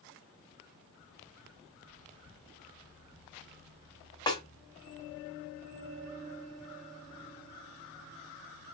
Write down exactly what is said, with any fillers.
(no speech)